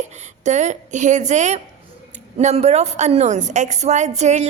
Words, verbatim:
तर हे जे number of unknowns x Y Z